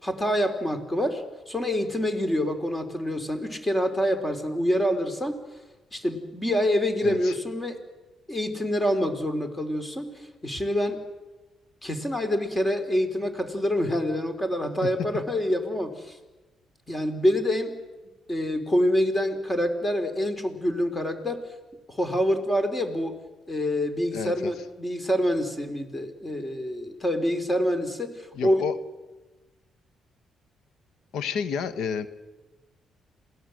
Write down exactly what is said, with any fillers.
hata yapma hakkı var. Sonra eğitime giriyor. Bak onu hatırlıyorsan. Üç kere hata yaparsan, uyarı alırsan işte bir ay eve giremiyorsun evet. ve eğitimleri almak zorunda kalıyorsun. E şimdi ben kesin ayda bir kere eğitime katılırım yani. Ben o kadar hata yaparım yapamam. Yani beni de en e, komiğime giden karakter ve en çok güldüğüm karakter Howard vardı ya bu e, bilgisayar evet, evet. bilgisayar mühendisi miydi? E, tabii bilgisayar mühendisi. Yok o o, o şey ya e,